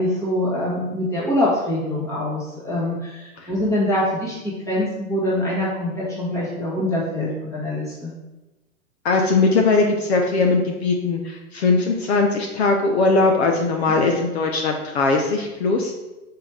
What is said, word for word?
so, ähm, mit der Urlaubsregelung aus? Ähm, wo sind denn da für dich die Grenzen, wo dann einer komplett schon gleich wieder runterfällt von deiner Liste? Also, mittlerweile gibt's ja Firmen, die bieten fünfundzwanzig Tage Urlaub, also normal ist in Deutschland dreißig plus.